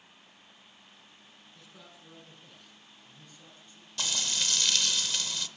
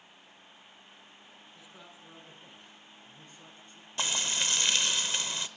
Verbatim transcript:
The scraps were the best, and he slept cheaply.